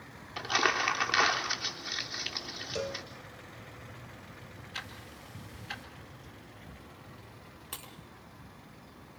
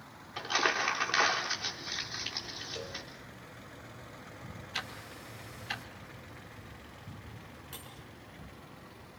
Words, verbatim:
(no speech)